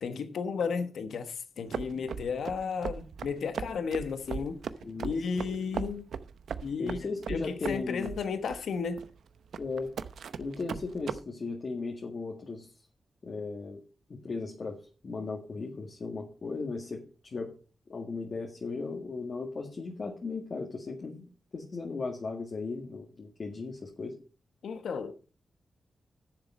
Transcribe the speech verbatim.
tem que ir pomba, né? Tem que, ass- tem que meter a, meter a cara mesmo, assim. E, Eu não sei e se tu ver o já que, que se a empresa tem. também tá afim, né? É, eu não tenho certeza se você já tem em mente algumas outras é, empresas para mandar um currículo, assim, alguma coisa, mas se você tiver alguma ideia assim, eu, eu não, eu posso te indicar também, cara. Eu tô sempre pesquisando as vagas aí no LinkedIn, essas coisas. Então,